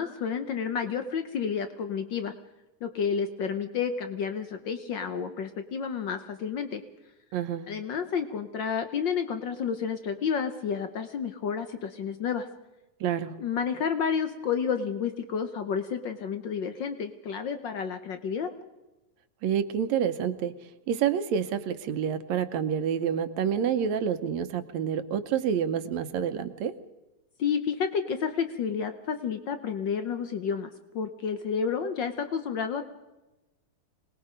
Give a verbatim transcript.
suelen tener mayor flexibilidad cognitiva, lo que les permite cambiar de estrategia o perspectiva más fácilmente. Ujú. Además, a encontrar, tienden a encontrar soluciones creativas y adaptarse mejor a situaciones nuevas. Claro. Manejar varios códigos lingüísticos favorece el pensamiento divergente, clave para la creatividad. Oye, qué interesante. ¿Y sabes si esa flexibilidad para cambiar de idioma también ayuda a los niños a aprender otros idiomas más adelante? Sí, fíjate que esa flexibilidad facilita aprender nuevos idiomas, porque el cerebro ya está acostumbrado a